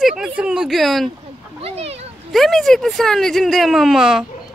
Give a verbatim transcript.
Demeyecek misin bugün? Demeyecek misin anneciğim Dem ama?